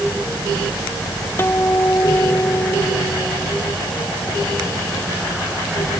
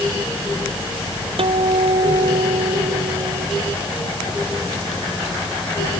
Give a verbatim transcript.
(no speech)